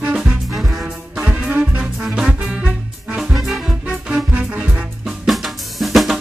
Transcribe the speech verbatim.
(no speech)